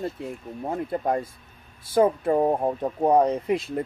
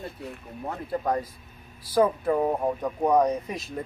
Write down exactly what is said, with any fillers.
nó chỉ cũng món thì cho bài sốt cho họ cho qua fish